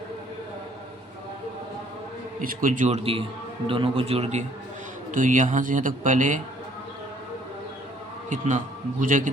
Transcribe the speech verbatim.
इसको जोड़ दिए, दोनों को जोड़ दिए तो यहाँ से यहाँ तक पहले कितना भुजा